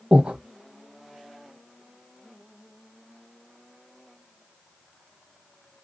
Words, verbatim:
Oh.